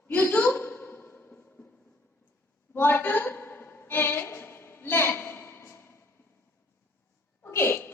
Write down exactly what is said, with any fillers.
due to water and land. Okay.